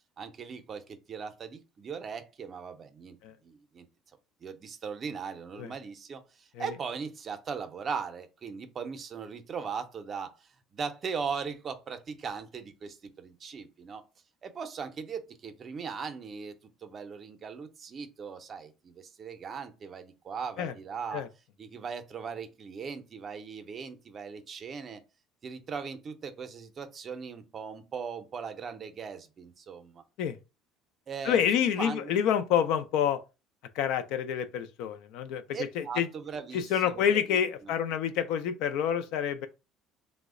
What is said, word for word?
Anche lì qualche tirata di di orecchie, ma vabbè niente Eh. di niente insomma di di straordinario, Beh. normalissimo. E E poi ho iniziato a lavorare, quindi poi mi sono ritrovato da da teorico a praticante di questi principi, no. E posso anche dirti che i primi anni tutto bello ringalluzzito, sai, ti vesti elegante, vai di qua, vai di Certo, là, certo. i vai a trovare i clienti, vai agli eventi, vai alle cene, ti ritrovi in tutte queste situazioni un po' un po' un po' alla grande Gatsby insomma. Sì. Ehm, Vabbè fin lì lì quan lì va un po' va un po' a carattere delle persone, no, d perché c'è c'è Esatto, ci sono bravissimo, quelli che bravissimo. fare una vita così per loro sarebbe